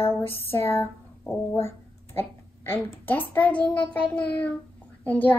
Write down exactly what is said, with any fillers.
So, but I'm desperate in it right now, and you're